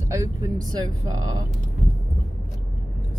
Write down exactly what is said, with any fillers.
opened so far.